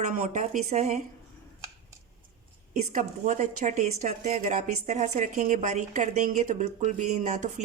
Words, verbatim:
थोड़ा मोटा पीसा है। इसका बहुत अच्छा टेस्ट आता है। अगर आप इस तरह से रखेंगे, बारीक कर देंगे तो बिल्कुल भी ना तो